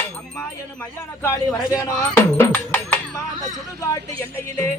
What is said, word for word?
அம்மா என மயான காளி வர வேணும். அம்மா அந்த சுடுகாட்டு எல்லையிலே